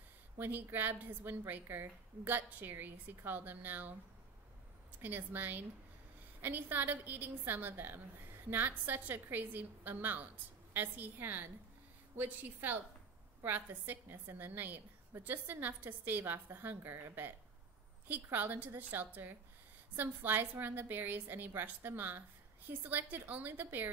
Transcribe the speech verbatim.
when he grabbed his windbreaker, gut cherries he called them now in his mind, and he thought of eating some of them, not such a crazy amount as he had, which he felt brought the sickness in the night, but just enough to stave off the hunger a bit. He crawled into the shelter. Some flies were on the berries, and he brushed them off. He selected only the berries